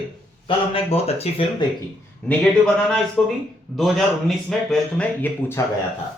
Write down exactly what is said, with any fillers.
कल हमने एक बहुत अच्छी फिल्म देखी, नेगेटिव बनाना, इसको भी दो हज़ार उन्नीस में ट्वेल्थ में ये पूछा गया था।